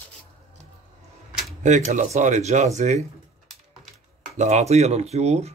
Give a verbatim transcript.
هيك هلا صارت جاهزة لأعطيها للطيور.